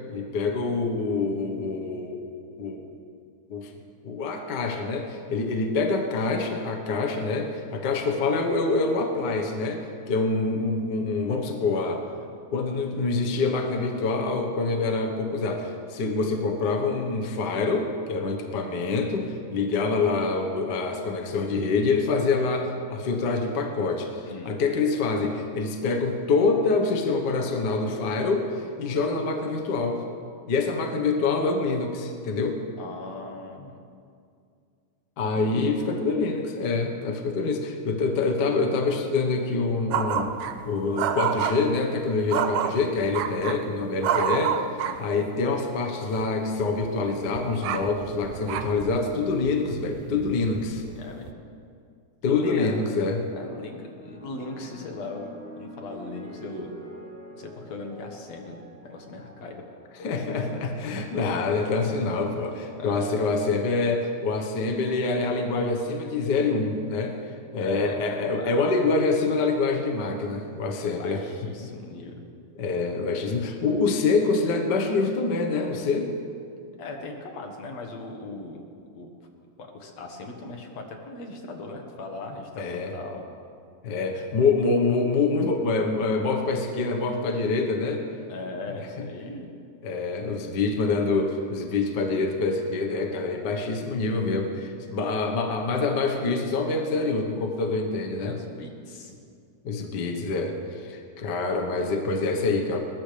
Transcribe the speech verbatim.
Ele pega o, o, o, o, o- a caixa, né? Ele, ele pega a caixa, a caixa, né? A caixa que eu falo é o, é o, é o appliance, né? Que é um, um- um- um, vamos supor, a, quando não, não existia máquina virtual, quando era pouco usado, se você comprava um, um Firewall, que era um equipamento, ligava lá o- as conexões de rede, ele fazia lá a filtragem de pacote. Aí o que é que eles fazem? Eles pegam todo o sistema operacional do Firewall e jogam na máquina virtual. E essa máquina virtual é o Linux, entendeu? Aí fica tudo Linux, é, aí fica tudo Linux. Eu, eu, ta- eu, tava, eu tava estudando aqui o, um- o, o quatro G, né, a tecnologia de quatro G, que é a L T E, que o nome é L T E. Aí tem umas partes lá que são virtualizadas, uns módulos lá que são virtualizados, tudo Linux, velho, tudo Linux. Tudo É, Linux, é. é Lin- Linux, sei lá, eu, quando fala Linux, eu não sei porque eu lembro que é assembly, um negócio meio arcaico. Nada, é tão sinal, pô. O Ah, Assembly, o Assembly, é, o Assembly ele é a linguagem acima de zero e um, né? É, é, é, é é uma linguagem acima da linguagem de máquina, o Assembly. baixíssimo nível. É baixíssimo. O, o C é considerado baixo nível também, né? O C. É, tem camadas, né? Mas o, o, o, o- a assembly tu mexe com, até com o registrador, né? Tu fala, ah, registrador tal. É, mo, mo, mo, mo, mo- é, é, move para a esquerda, move para a direita, né? É, isso aí. É, os vídeos mandando os vídeos para a direita e para a esquerda, é, cara, é baixíssimo nível mesmo. Ma- ma- Mais abaixo que isso, só mesmo zero e um que o computador entende, É né? os bits. Os bits, é. Cara, mas depois é essa aí, cara.